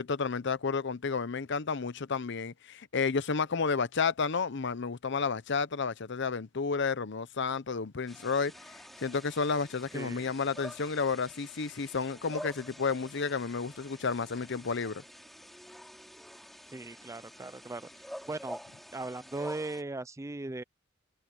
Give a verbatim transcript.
totalmente de acuerdo contigo. A mí me encanta mucho también. Eh, yo soy más como de bachata, ¿no? Ma- me gusta más la bachata, la bachata de Aventura, de Romeo Santos, de un Prince Roy. Siento que son las bachatas que más me Sí. llaman la atención y la verdad sí, sí, sí, son como que ese tipo de música que a mí me gusta escuchar más en mi tiempo libre. Sí, claro, claro, claro. Bueno, hablando de así de